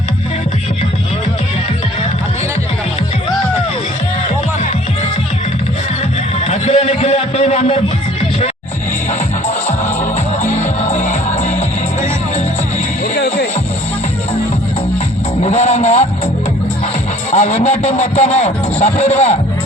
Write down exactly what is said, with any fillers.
अग्रणी आपले बांधव నిదానంగా ఆ విన్నట్టు మొత్తము సపరేట్ గా